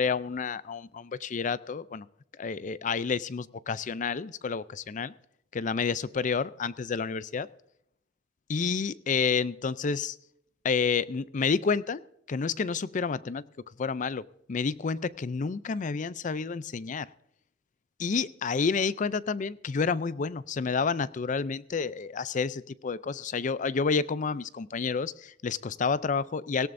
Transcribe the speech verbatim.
a, una, a, un, a un bachillerato, bueno, eh, ahí le decimos vocacional, escuela vocacional, que es la media superior, antes de la universidad. Y eh, entonces eh, me di cuenta que no es que no supiera matemático, que fuera malo, me di cuenta que nunca me habían sabido enseñar. Y ahí me di cuenta también que yo era muy bueno, se me daba naturalmente hacer ese tipo de cosas. O sea, yo, yo veía cómo a mis compañeros les costaba trabajo y algo